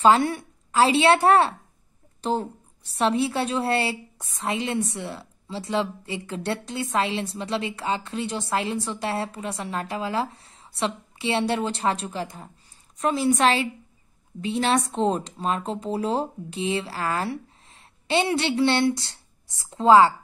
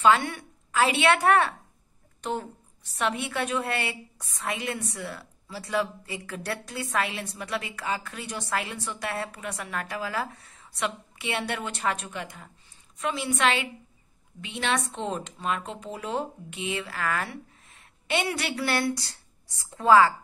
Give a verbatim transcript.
Fun idea था तो सभी का जो है एक साइलेंस, मतलब एक डेथली साइलेंस, मतलब एक आखिरी जो साइलेंस होता है पूरा सन्नाटा वाला, सबके अंदर वो छा चुका था। From inside बीना's coat, Marco Polo gave an indignant squawk.